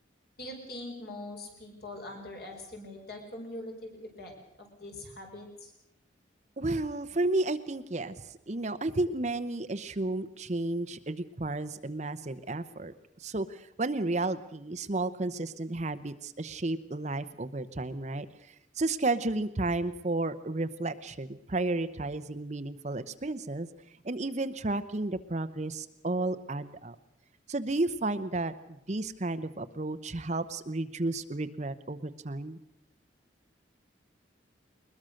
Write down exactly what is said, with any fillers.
Do you think most people underestimate the cumulative effect of these habits? Well, for me, I think yes. You know, I think many assume change requires a massive effort. So, when in reality, small, consistent habits uh, shape life over time, right? So, scheduling time for reflection, prioritizing meaningful experiences, and even tracking the progress all add up. So, do you find that this kind of approach helps reduce regret over time?